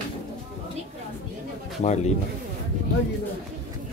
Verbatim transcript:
Малина. Малина.